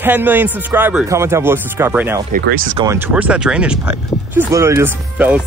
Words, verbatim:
ten million subscribers. Comment down below, subscribe right now. Okay, Grace is going towards that drainage pipe. She's literally just fell asleep.